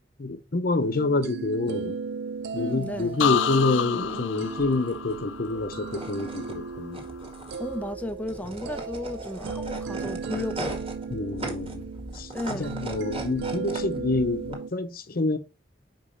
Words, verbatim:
한번 오셔가지고 여기, 음, 네. 여기 요즘에 좀 인기 있는 것들 좀 보고 가셔도 좋은 것 같아요. 어, 맞아요. 그래서 안 그래도 좀 한국 가서 보려고요. 뭐, 진짜 네. 뭐, 이 한국식 이 프라이드 치킨은